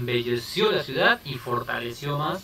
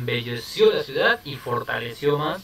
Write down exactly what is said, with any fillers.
embelleció la ciudad y fortaleció más